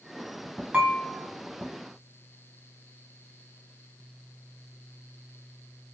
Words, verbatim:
(no speech)